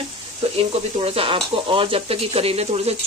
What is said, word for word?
तो इनको भी थोड़ा सा आपको, और जब तक ये करेले थोड़े से